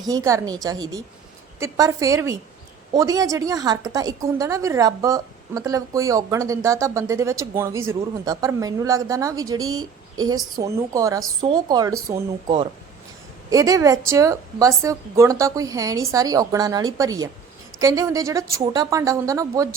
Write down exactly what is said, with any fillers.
ਹੀ ਕਰਨੀ ਚਾਹੀਦੀ। ਤੇ ਪਰ ਫਿਰ ਵੀ ਉਹਦੀਆਂ ਜਿਹੜੀਆਂ ਹਰਕਤਾਂ, ਇੱਕ ਹੁੰਦਾ ਨਾ ਵੀ ਰੱਬ ਮਤਲਬ ਕੋਈ ਔਗਣ ਦਿੰਦਾ ਤਾਂ ਬੰਦੇ ਦੇ ਵਿੱਚ ਗੁਣ ਵੀ ਜ਼ਰੂਰ ਹੁੰਦਾ, ਪਰ ਮੈਨੂੰ ਲੱਗਦਾ ਨਾ ਵੀ ਜਿਹੜੀ ਇਹ ਸੋਨੂ ਕੌਰ ਆ, ਸੋ ਕਾਲਡ ਸੋਨੂ ਕੌਰ, ਇਹਦੇ ਵਿੱਚ ਬਸ ਗੁਣ ਤਾਂ ਕੋਈ ਹੈ ਨਹੀਂ, ਸਾਰੀ ਔਗਣਾਂ ਨਾਲ ਹੀ ਭਰੀ ਆ। ਕਹਿੰਦੇ ਹੁੰਦੇ ਜਿਹੜਾ ਛੋਟਾ ਭਾਂਡਾ ਹੁੰਦਾ ਨਾ ਬਹੁਤ